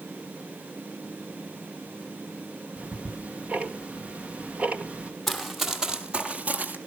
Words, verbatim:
(no speech)